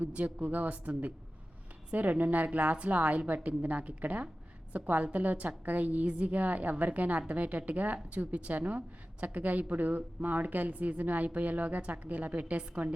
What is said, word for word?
గుజ్జు ఎక్కువగా వస్తుంది. సో రెండున్నర గ్లాసుల ఆయిల్ పట్టింది నాకు ఇక్కడ. సో కొలతలో చక్కగా ఈజీగా ఎవరికైనా అర్థమయ్యేటట్టుగా చూపించాను. చక్కగా ఇప్పుడు మామిడికాయల సీజన్ అయిపోయేలోగా చక్కగా ఇలా పెట్టేసుకోండి.